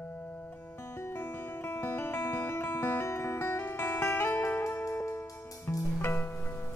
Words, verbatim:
(no speech)